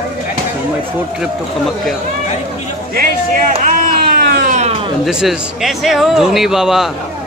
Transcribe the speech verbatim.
So my fourth trip to Kamakya. And this is Dhoni Baba.